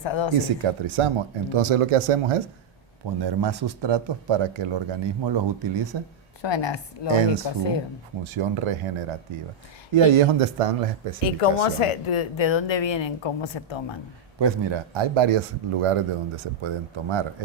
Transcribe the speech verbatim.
y cicatrizamos. Entonces lo que hacemos es poner más sustratos para que el organismo los utilice Suena lógico, en su sí. función regenerativa. Y, y ahí es donde están las especificaciones. ¿Y cómo se, de, de dónde vienen? ¿Cómo se toman? Pues mira, hay varios lugares de donde se pueden tomar.